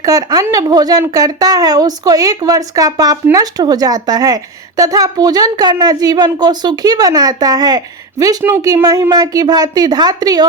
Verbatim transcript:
कर अन्न भोजन करता है उसको एक वर्ष का पाप नष्ट हो जाता है तथा पूजन करना जीवन को सुखी बनाता है। विष्णु की महिमा की भांति धात्री